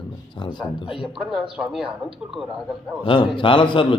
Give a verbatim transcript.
చాలాసార్లు చాలాసార్లు